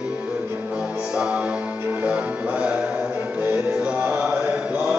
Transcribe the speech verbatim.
Sound and let daylight.